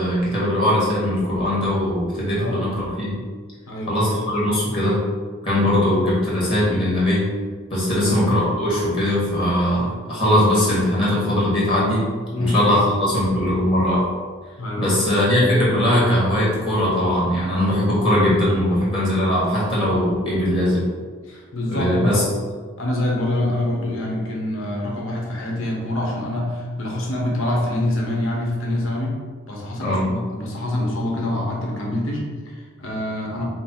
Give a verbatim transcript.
كتاب الرباع رسائل من القرآن ده، وابتديت على نقرأ فيه. ايوه. خلصت حوالي نصه كده. كان برضو جبت رسائل من النبي، بس لسه ما قرأتوش وكده، فأخلص بس امتحانات الفترة دي تعدي. إن شاء امم. الله هخلصهم كلهم مرة واحدة. ايوه. بس هي الفكرة كلها كهواية كورة طبعا، يعني أنا بحب الكورة جدا وبحب أنزل ألعب حتى لو إيه باللازم. بالظبط. آه، بس. انا زيك برضو، انا برضو يعني يمكن آه، رقم واحد في حياتي هي الكوره، عشان انا بالاخص ان انا كنت بلعب في نادي زمان يعني في تانية ثانوي. بس حصل اه. اصابه بس حصل اصابه كده وقعدت ما كملتش. آه، انا